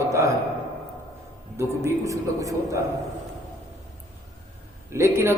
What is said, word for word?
होता है, दुख भी कुछ न कुछ होता है। लेकिन